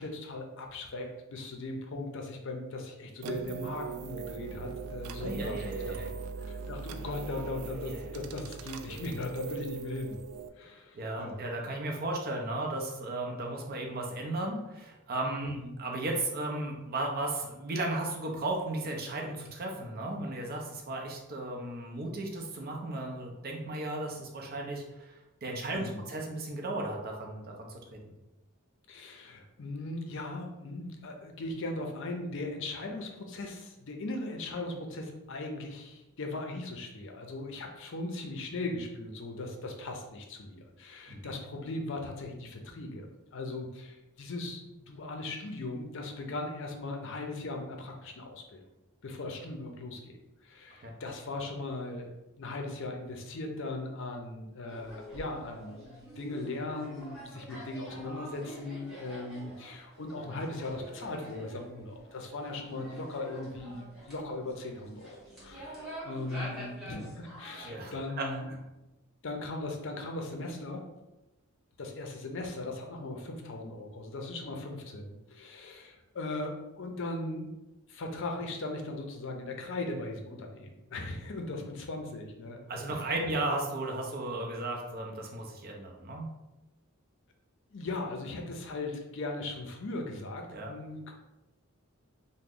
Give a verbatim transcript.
total abschreckt, bis zu dem Punkt, dass ich beim, dass sich echt so der, der Magen umgedreht hat. Äh, so ja, ja, ja, ja. Ich dachte, oh Gott, da, da, da, das, das, das geht nicht mehr, da will ich nicht mehr hin. Ja, ja, da kann ich mir vorstellen, ne, dass, ähm, da muss man eben was ändern. Ähm, aber jetzt, ähm, war, was, wie lange hast du gebraucht, um diese Entscheidung zu treffen? Ne? Wenn du ja sagst, es war echt ähm, mutig, das zu machen, dann denkt man ja, dass das wahrscheinlich der Entscheidungsprozess ein bisschen gedauert hat, daran, daran zu treten. Ja, äh, gehe ich gerne darauf ein. Der Entscheidungsprozess, der innere Entscheidungsprozess eigentlich, der war eigentlich nicht so schwer. Also ich habe schon ziemlich schnell gespürt, so, dass das passt nicht zu mir. Das Problem war tatsächlich die Verträge. Also dieses duale Studium, das begann erstmal ein halbes Jahr mit einer praktischen Ausbildung, bevor das Studium überhaupt losging. Ja. Das war schon mal ein halbes Jahr investiert dann an, äh, ja, an Dinge lernen, sich mit Dingen auseinandersetzen ähm, und auch ein halbes Jahr das bezahlt wurde, das am Urlaub. Das waren ja schon mal locker irgendwie, locker über zehntausend Euro. Ähm, dann, dann, kam das, dann kam das Semester, das erste Semester, das hat nochmal fünftausend Euro gekostet, das sind schon mal fünfzehn. Äh, und dann vertraglich stand ich dann sozusagen in der Kreide bei diesem Unternehmen. Und das mit zwanzig. Ne? Also nach einem Jahr hast du, hast du gesagt, das muss sich ändern, ne? Ja, also ich hätte es halt gerne schon früher gesagt. Ja.